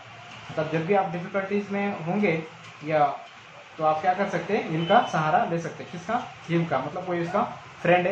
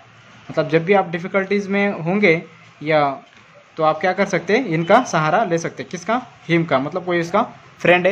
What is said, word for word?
मतलब जब भी आप डिफ़िकल्टीज़ में होंगे या तो आप क्या कर सकते हैं, इनका सहारा ले सकते हैं। किसका? हिम का, मतलब कोई इसका फ्रेंड है